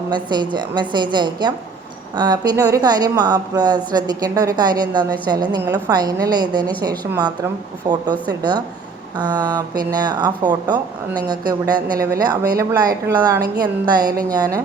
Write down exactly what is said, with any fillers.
Message message അയക്കാം. പിന്നെ ഒരു കാര്യം ശ്രദ്ധിക്കേണ്ട ഒരു കാര്യം എന്താണെന്ന് വെച്ചാൽ നിങ്ങൾ ഫൈനൽ ചെയ്തതിന് ശേഷം മാത്രം ഫോട്ടോസ് ഇടുക. പിന്നെ ആ ഫോട്ടോ നിങ്ങൾക്ക് ഇവിടെ നിലവിൽ അവൈലബിൾ ആയിട്ടുള്ളതാണെങ്കിൽ എന്തായാലും ഞാൻ